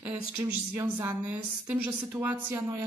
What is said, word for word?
z czymś związany, z tym, że sytuacja no